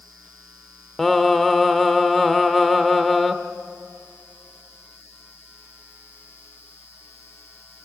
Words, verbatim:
(no speech)